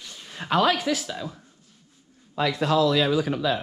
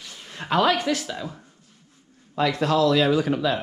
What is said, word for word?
I like this though. Like the whole, yeah, we're looking up there.